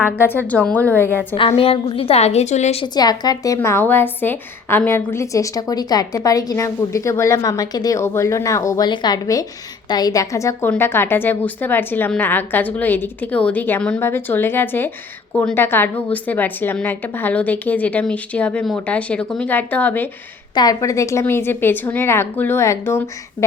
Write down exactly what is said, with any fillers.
আখ গাছের জঙ্গল হয়ে গেছে। আমি আর গুডলি তো আগেই চলে এসেছি আখ কাটতে, মাও আসছে। আমি আর গুডলি চেষ্টা করি কাটতে পারি কিনা। গুডলিকে বললাম আমাকে দে, ও বললো না, ও বলে কাটবে। তাই দেখা যাক কোনটা কাটা যায়, বুঝতে পারছিলাম না। আখ গাছগুলো এদিক থেকে ওদিক এমনভাবে চলে গেছে, কোনটা কাটবো বুঝতে পারছিলাম না। একটা ভালো দেখে যেটা মিষ্টি হবে, মোটা, সেরকমই কাটতে হবে। তারপরে দেখলাম এই যে পেছনের আখগুলো একদম